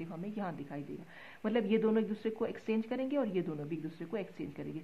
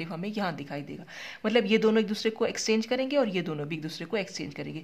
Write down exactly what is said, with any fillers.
हमें यहाँ दिखाई देगा। मतलब ये दोनों एक दूसरे को एक्सचेंज करेंगे और ये दोनों भी एक दूसरे को एक्सचेंज करेंगे।